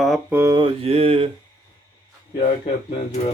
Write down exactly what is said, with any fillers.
आप ये क्या कहते हैं जो है